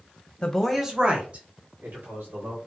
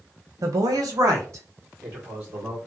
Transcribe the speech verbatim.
The boy is right, interposed the loaf.